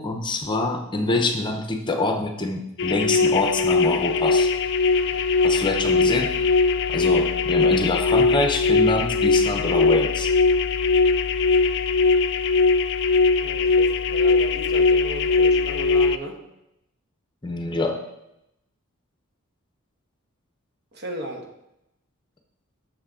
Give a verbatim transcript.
Und zwar, in welchem Land liegt der Ort mit dem längsten Ortsnamen Europas? Hast du vielleicht schon gesehen? Also, wir haben entweder Frankreich, Finnland, Island oder Wales. Hm, ja, Finnland.